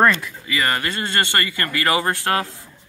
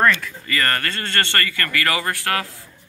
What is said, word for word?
Drink. Yeah, this is just so you can beat over stuff.